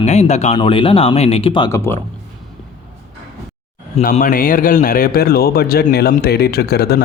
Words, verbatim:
இந்த காணொளியில் நாம் இன்றைக்கி பார்க்க போகிறோம். நம்ம நேயர்கள் நிறைய பேர் லோ பட்ஜெட் நிலம் தேடிட்டு இருக்கிறது